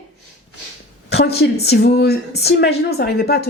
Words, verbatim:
tranquille. Si vous, si imaginons vous n'arrivez pas à tenir